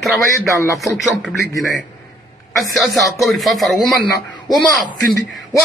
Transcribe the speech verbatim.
travailler dans la fonction publique guinéenne. Asa asa ko bi fa fara woman na woma findi